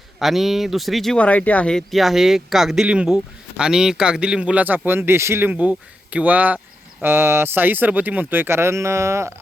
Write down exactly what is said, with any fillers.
आणि दुसरी जी व्हरायटी आहे ती आहे कागदी लिंबू. आणि कागदी लिंबूलाच आपण देशी लिंबू किंवा साई सरबती म्हणतो आहे, कारण